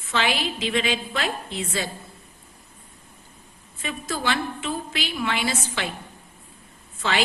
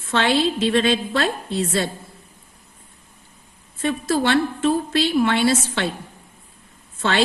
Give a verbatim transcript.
five divided by Z. Fifth one, two P minus five. five